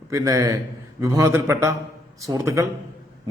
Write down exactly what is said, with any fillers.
പിന്നെ വിഭാഗത്തിൽപ്പെട്ട സുഹൃത്തുക്കൾ